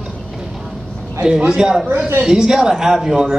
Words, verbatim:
Dude, he's got he's got to have you on, right?